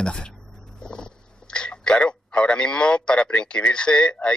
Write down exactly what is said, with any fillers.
hacer? Claro, ahora mismo para preinscribirse hay